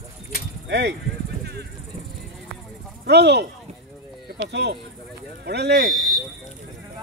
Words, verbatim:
¡Ey! ¡Frodo! ¿Qué pasó? ¡Órale!